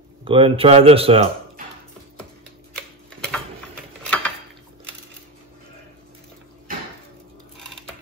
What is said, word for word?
Go ahead and try this out.